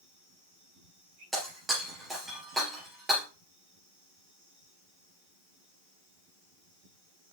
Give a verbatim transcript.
(no speech)